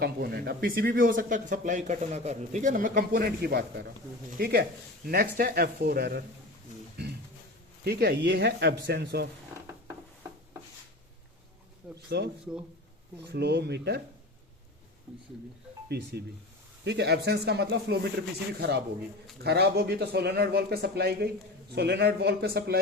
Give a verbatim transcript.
Component. अब PCB भी हो सकता है, सप्लाई कट ना कर लो, ठीक है ना, मैं कंपोनेंट की बात कर रहा हूँ, ठीक है। नेक्स्ट है एफ फोर एरर, ठीक है, ये है absence of flow meter PCB, ठीक है। एब्सेंस का मतलब फ्लो मीटर पीसीबी खराब होगी, खराब होगी तो सोलेनॉइड वाल्व पे सप्लाई गई, सोलेनॉइड वाल्व पे सप्लाई